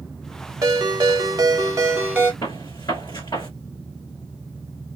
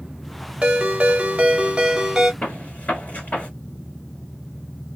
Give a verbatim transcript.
(no speech)